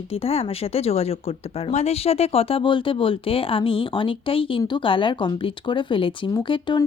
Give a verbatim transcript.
নির্দ্বিধায় আমার সাথে যোগাযোগ করতে পারো। তোমাদের সাথে কথা বলতে বলতে আমি অনেকটাই কিন্তু কালার কমপ্লিট করে ফেলেছি। মুখের টোন